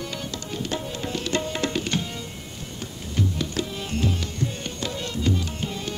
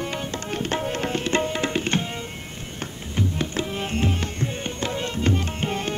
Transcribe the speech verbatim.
(no speech)